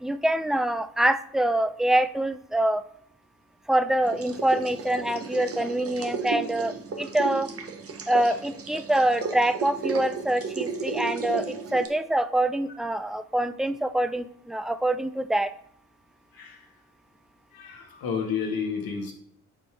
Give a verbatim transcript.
You can uh, ask uh, A I tools uh, for the information at your convenience, and uh, it uh, uh, it keep uh, track of your search history, and uh, it suggests according uh, contents according uh, according to that. Oh, really? It is.